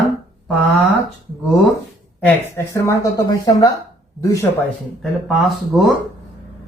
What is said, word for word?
পাঁচ গুণ x, x এর মান কত পাইছি আমরা দুইশো পাইছি, তাহলে পাঁচ গুণ